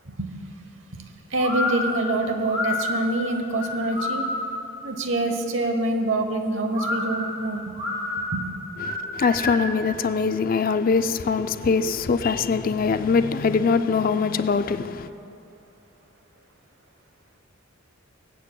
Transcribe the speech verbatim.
I have been reading a lot about astronomy and cosmology. Just uh, mind boggling how much we don't know. Astronomy, that's amazing. I always found space so fascinating. I admit I did not know how much about it.